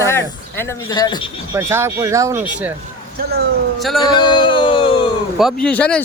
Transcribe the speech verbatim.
head. Enemy is ahead. પણ સાવ કોઈ જવાનું છે. ચલો ચલો પબજી છે ને